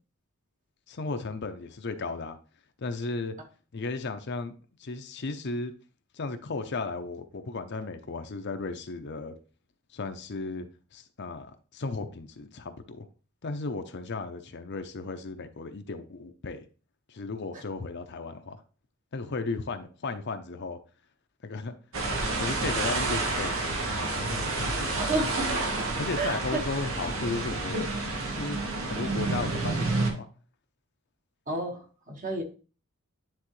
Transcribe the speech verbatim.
生活成本也是最高的啊。但是你可以想象，其实其实这样子扣下来，我我不管在美国还是在瑞士的，算是呃生活品质差不多。但是我存下来的钱，瑞士会是美国的一点五五倍。就是如果我最后回到台湾的话，那个汇率换换一换之后，那个我就可以得到一点五倍。而且在欧洲好处就是，就是每个国家有它的文化。哦，好像也